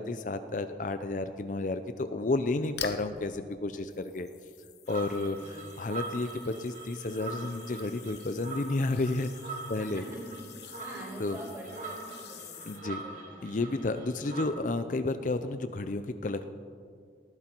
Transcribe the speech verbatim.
थी सात आठ आठ हज़ार की नौ हज़ार की, तो वो ले नहीं पा रहा हूँ कैसे भी कोशिश करके। और हालत ये है कि पच्चीस तीस हज़ार से नीचे घड़ी कोई पसंद ही नहीं आ रही है पहले। तो जी, ये भी था। दूसरी जो अ, कई बार क्या होता है ना, जो घड़ियों के कलेक्ट